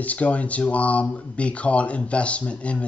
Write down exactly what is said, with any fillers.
It's going to um, be called investment inventory.